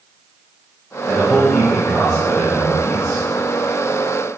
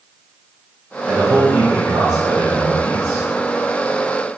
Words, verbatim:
And the whole thing would cost but a double piece.